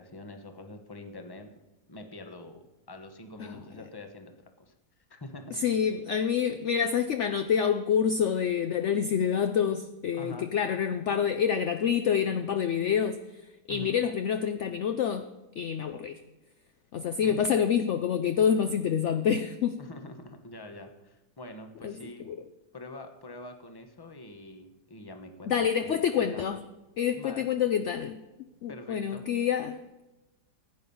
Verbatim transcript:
aplicaciones o cosas por internet, me pierdo. A los cinco minutos ya estoy haciendo otra cosa. Sí, a mí, mira, sabes que me anoté a un curso de, de análisis de datos, eh, que Ajá. claro, eran un par de, era gratuito y eran un par de videos, y miré los Ujú. primeros treinta minutos y me aburrí. O sea, sí, me pasa lo mismo, como que todo es más interesante. Ya, ya. Bueno, pues Así que bueno. sí, prueba, prueba con eso y, y ya me Dale, cuentas después te qué, qué tal. cuento. Y después te Vale, cuento qué tal. Bueno, perfecto. que ya